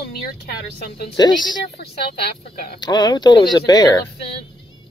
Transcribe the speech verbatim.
A meerkat or something. So this? Maybe they're for South Africa. Oh, I thought it was a bear. Elephant.